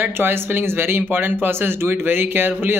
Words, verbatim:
That choice filling is very important process. Do it very carefully.